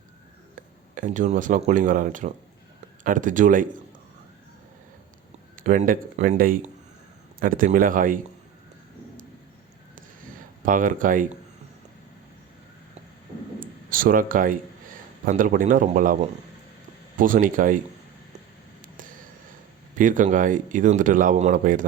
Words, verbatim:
June மாதம்லாம் cooling வர ஆரம்பிச்சிடும். அடுத்து ஜூலை வெண்டை வெண்டை அடுத்து மிளகாய், பாகற்காய், சுரைக்காய், பந்தல் போட்டிங்கன்னா ரொம்ப லாபம். பூசணிக்காய், பீர்க்கங்காய், இது வந்துட்டு லாபமான பயிர் தான்.